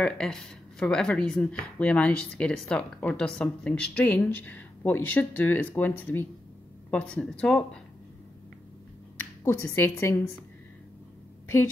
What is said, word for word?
if for whatever reason Leah manages to get it stuck or does something strange, what you should do is go into the wee button at the top, go to settings, page